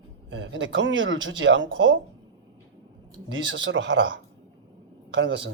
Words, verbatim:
예, 근데 긍휼을 주지 않고 네 스스로 하라 하는 것은